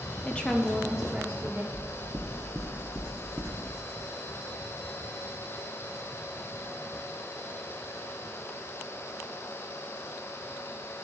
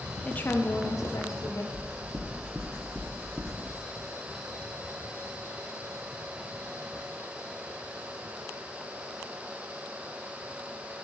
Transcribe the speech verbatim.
I tremble when I'm supposed to, but